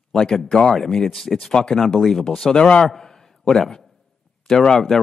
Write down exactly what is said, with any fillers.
like a guard. I mean, it's it's fucking unbelievable. So there are, whatever. There are there.